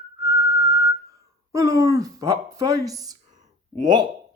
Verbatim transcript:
Hello, fat face. What